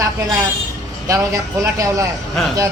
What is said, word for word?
आपल्याला दरवाजा खुला ठेवला, त्याच्यात